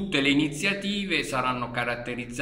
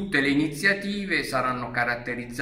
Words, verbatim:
Tutte le iniziative saranno caratterizzate